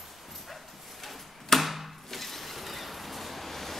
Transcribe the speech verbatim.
(no speech)